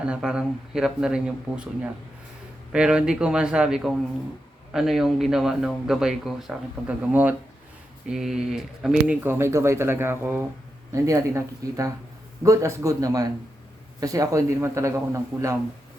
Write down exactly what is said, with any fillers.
na parang hirap na rin yung puso niya. Pero hindi ko masabi kung ano yung ginawa ng gabay ko sa aking paggagamot. I aminin ko, may gabay talaga ako na hindi natin nakikita. Good as good naman. Kasi ako hindi naman talaga ako nang kulam.